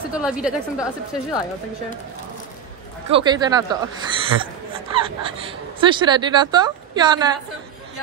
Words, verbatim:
Se tohle vyjde, tak jsem to asi přežila, jo, takže... Koukejte na to. Jsi ready na to? Já ne.